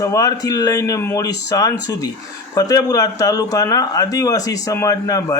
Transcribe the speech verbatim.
સવારથી લઈને મોડી સાંજ સુધી ફતેપુરા તાલુકાના આદિવાસી સમાજના